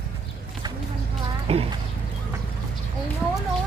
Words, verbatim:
มีพันธุ์ฟ้าไอ้โน้โน้